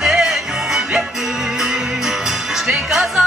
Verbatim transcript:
tenho vergonha. Tem casal.